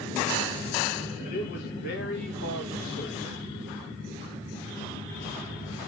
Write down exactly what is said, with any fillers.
But it was very hard to sleep.